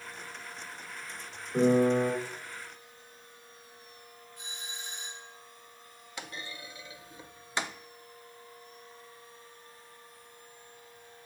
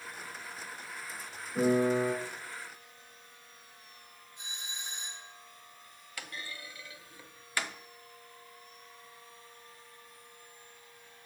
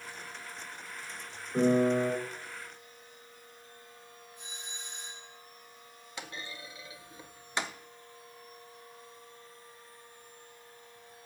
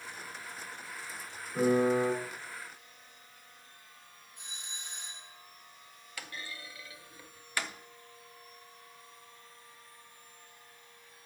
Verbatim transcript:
(no speech)